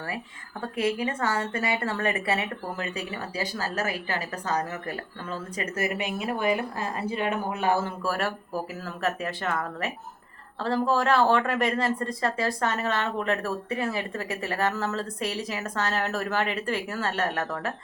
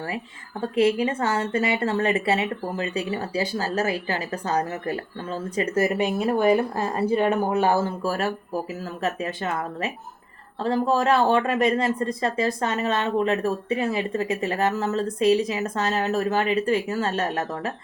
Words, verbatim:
അപ്പോൾ കേക്കിൻ്റെ സാധനത്തിനായിട്ട് നമ്മൾ എടുക്കാനായിട്ട് പോകുമ്പോഴത്തേക്കിനും അത്യാവശ്യം നല്ല റേറ്റാണ് ഇപ്പോൾ സാധനങ്ങൾക്കെല്ലാം. നമ്മൾ ഒന്നിച്ചെടുത്ത് വരുമ്പോൾ എങ്ങനെ പോയാലും അഞ്ച് രൂപയുടെ മുകളിലാവും നമുക്ക് ഓരോ പോക്കിനും നമുക്ക് അത്യാവശ്യം ആകുന്നത്. അപ്പോൾ നമുക്ക് ഓരോ ഓർഡർ വരുന്നതനുസരിച്ച് അത്യാവശ്യം സാധനങ്ങളാണ് കൂടുതൽ എടുത്ത്, ഒത്തിരി ഒന്നും എടുത്ത് വെക്കത്തില്ല. കാരണം നമ്മളിത് സെയിൽ ചെയ്യേണ്ട സാധനമായതുകൊണ്ട് ഒരുപാട് എടുത്ത് വെക്കുന്നത് നല്ലതല്ല. അതുകൊണ്ട്